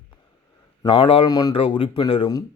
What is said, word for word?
நாடாளுமன்ற உறுப்பினரும்